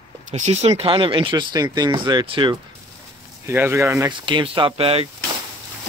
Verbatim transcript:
I see some kind of interesting things there too. Hey guys, we got our next GameStop bag.